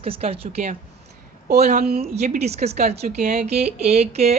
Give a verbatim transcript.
discuss कर चुके हैं और हम ये भी डिस्कस कर चुके हैं कि एक